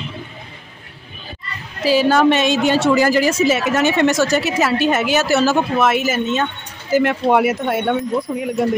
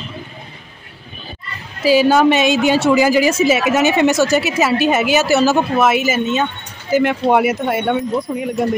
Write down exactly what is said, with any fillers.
तो ना मैं इहदियां चूड़ियां जिहड़ियां असीं लैके जाणियां, फिर मैं सोचा कि इत्थे आंटी हैगे आ ते उन्हां कोल पवा ही लैनी आ, ते मैं पवा लिया। तो है ना मैनूं बहुत सोहणियां लगन